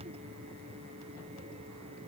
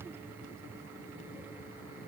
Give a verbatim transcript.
(no speech)